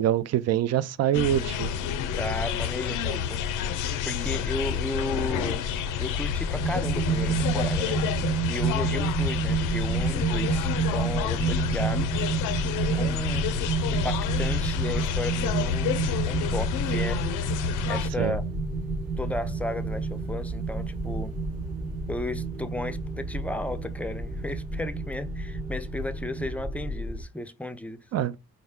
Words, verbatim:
Ano que vem já sai o último. Tá, maneiro então, pô. Porque eu, eu, eu curti pra caramba a primeira temporada. E eu joguei os dois, né? Joguei o um e o dois. Então eu tô ligado com impactante é a história do um, um toque que é essa toda a saga do Last of Us. Então, tipo, eu estou com uma expectativa alta, cara. Eu espero que minha, minhas expectativas sejam atendidas, respondidas. Ah,